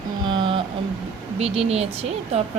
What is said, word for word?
BD নিয়েছি। তো আপনারা